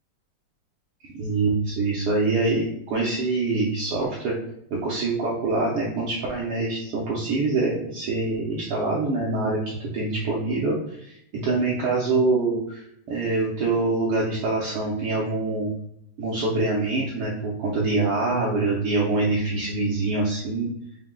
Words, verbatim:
Isso, isso aí, aí, com esse software, eu consigo calcular, né, quantos painéis são possíveis é, ser instalados, né, na área que tu tem disponível. E também caso é, o teu lugar de instalação tenha algum, algum sombreamento, né, por conta de árvore ou de algum edifício vizinho assim,